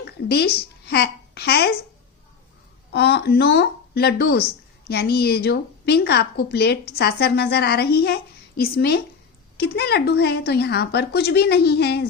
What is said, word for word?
Dish has no laddus, यानी ये जो पिंक आपको प्लेट सासर नजर आ रही है, इसमें कितने लड्डू है? तो यहाँ पर कुछ भी नहीं है,